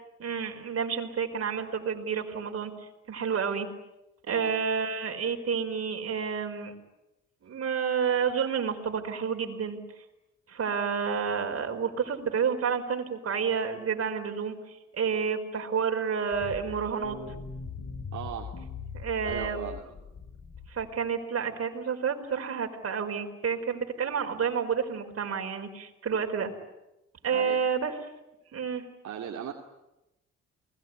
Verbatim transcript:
امم لام شمسية كان عامل ضجة كبيرة في رمضان، كان حلو قوي. آه ايه تاني؟ آم، ما- ظلم المصطبة كان حلو جدا. ف والقصص بتاعتهم فعلا كانت واقعية زيادة عن اللزوم. آه في حوار آه المراهنات. اه ايوه آه فعلا. فكانت لا كانت مسلسلات بصراحة هادفة قوي، ك- كانت بتتكلم عن قضايا موجودة في المجتمع يعني في الوقت ده. آه آه لل... بس. مم. آه للامانه